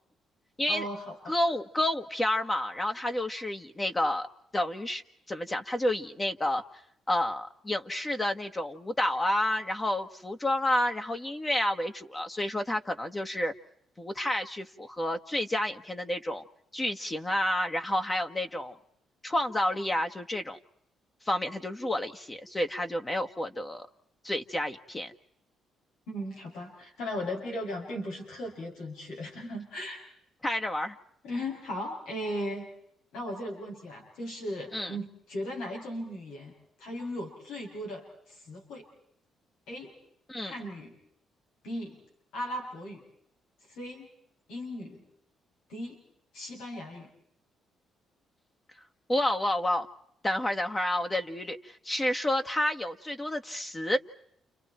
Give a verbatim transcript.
因为哦，好吧。歌舞歌舞片儿嘛，然后它就是以那个等于是怎么讲，它就以那个呃影视的那种舞蹈啊，然后服装啊，然后音乐啊为主了，所以说它可能就是不太去符合最佳影片的那种剧情啊，然后还有那种创造力啊，就这种方面它就弱了一些，所以它就没有获得最佳影片。嗯，好吧，看来我的第六感并不是特别准确。开着玩儿。嗯，好，诶，那我这有个问题啊，就是嗯。你觉得哪一种语言它拥有最多的词汇？A. 嗯。汉语，B. 阿拉伯语，C. 英语，D. 西班牙语。哇哇哇！等会儿等会儿啊，我得捋一捋，是说它有最多的词，